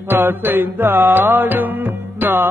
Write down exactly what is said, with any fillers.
அசைந்தாடும்